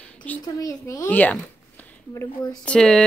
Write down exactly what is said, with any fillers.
Can you tell me his name? Yeah. To